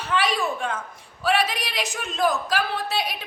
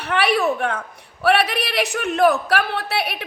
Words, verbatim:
high होगा, और अगर ये रेशियो लो कम होता है इट